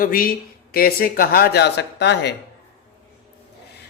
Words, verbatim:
भी कैसे कहा जा सकता है?